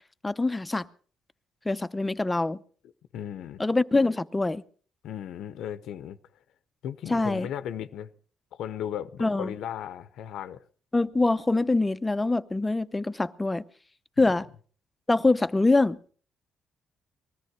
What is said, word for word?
เราต้องหาสัตว์ เผื่อสัตว์จะเป็นมิตรกับเรา อืม แล้วก็เป็นเพื่อนกับสัตว์ด้วย อืม เออ จริง ยุง ฉ ใชคงไม่่ น่าเป็นมิตรนะ คนดูแบบเหมือนกอริลเออ ลาท่าทางอะ เออ กลัวคนไม่เป็นมิตร เราต้องแบบเป็นเพื่อนกับ เป็นกับสัตว์ด้วย เผอืื่อม เราคุยกับสัตว์รู้เรื่อง